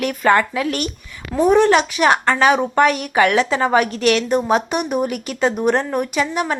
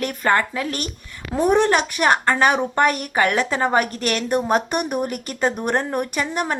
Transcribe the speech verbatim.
ಫ್ಲಾಟ್ನಲ್ಲಿ ಮೂರು ಲಕ್ಷ ಹಣ ರೂಪಾಯಿ ಕಳ್ಳತನವಾಗಿದೆ ಎಂದು ಮತ್ತೊಂದು ಲಿಖಿತ ದೂರನ್ನು ಚಂದಮ್ಮನ